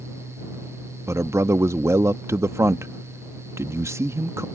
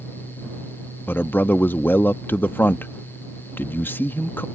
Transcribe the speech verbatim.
But her brother was well up to the front. Did you see him come?